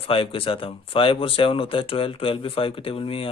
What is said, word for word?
five के साथ हम फाइव और सेवन होता है ट्वेल्व, ट्वेल्व भी फाइव के टेबल में